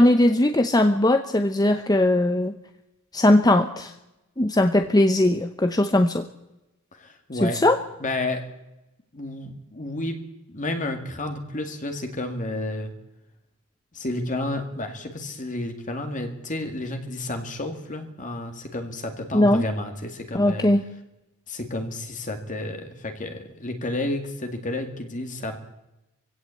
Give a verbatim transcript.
J'en ai déduit que ça me botte, ça veut dire que ça me tente, ou ça me fait plaisir, quelque chose comme ça. C'est Ouais. ça? Ben, ou- oui, même un cran de plus, là, c'est comme. euh, c'est l'équivalent. Ben, je sais pas si c'est l'équivalent, mais tu sais, les gens qui disent ça me chauffe, là, en- c'est comme ça te tente Non. vraiment, tu sais. C'est comme. euh, OK. c'est comme si ça te. Fait que les collègues, c'est des collègues qui disent ça